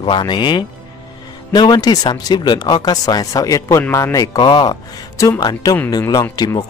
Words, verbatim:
ว่านี้ในวันที่สามสิบเดือนออกัสสองพันยี่สิบเอ็ดป่นมาในก็จุ่มอันตรงหนึ่งลองดิโมแค